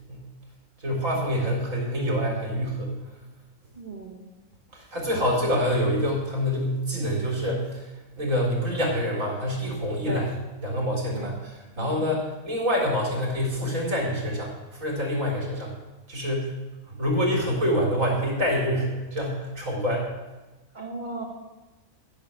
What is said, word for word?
就是画风也很很很有爱，很愈合。嗯。他最好最搞笑的有一个他们的这个技能就是，那个你不是两个人嘛，它是一红一蓝两个毛线对吧？然后呢，另外一个毛线它可以附身在你身上，附身在另外一个身上，就是如果你很会玩的话，你可以带一个这样闯关。